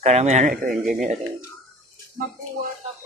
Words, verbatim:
Karamihan itu engineer.